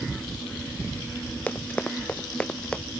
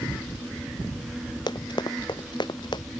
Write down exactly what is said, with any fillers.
(no speech)